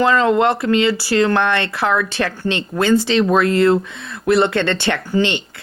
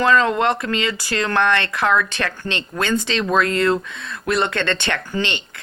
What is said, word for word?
I want to welcome you to my Card Technique Wednesday, where you we look at a technique.